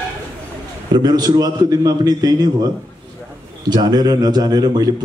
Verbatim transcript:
र मेरो सुरुवातको दिनमा पनि त्यही नै भयो, जानेर नजानेर मैले